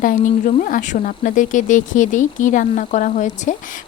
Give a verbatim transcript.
Dining রুমে আসুন আপনাদেরকে দেখিয়ে দিই কি রান্না করা হয়েছে।